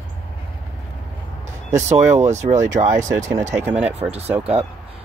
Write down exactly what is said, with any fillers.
The soil was really dry, so it's going to take a minute for it to soak up.